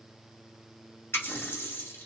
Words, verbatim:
(no speech)